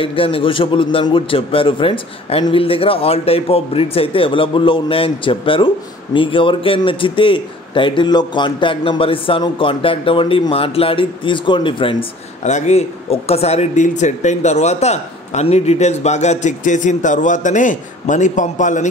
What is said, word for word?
గా నెగోషియబుల్ ఉందని కూడా చెప్పారు ఫ్రెండ్స్. అండ్ వీళ్ళ దగ్గర ఆల్ టైప్ ఆఫ్ బ్రీడ్స్ అయితే అవైలబుల్లో ఉన్నాయని చెప్పారు. మీకు ఎవరికైనా నచ్చితే టైటిల్లో కాంటాక్ట్ నెంబర్ ఇస్తాను, కాంటాక్ట్ అవ్వండి, మాట్లాడి తీసుకోండి ఫ్రెండ్స్. అలాగే ఒక్కసారి డీల్ సెట్ అయిన తర్వాత అన్ని డీటెయిల్స్ బాగా చెక్ చేసిన తర్వాతనే మనీ పంపాలని